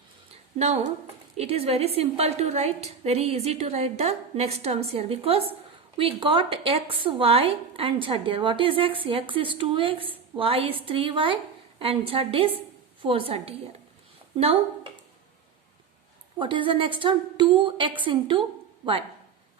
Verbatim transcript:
Now it is very simple to write, very easy to write the next terms here, because we got x, y and z here. What is x? X is two x, y is three y and z is four z here. Now what is the next term? two x into y.